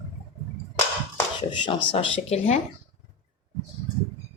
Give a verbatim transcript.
شوف شلون صار شكلها.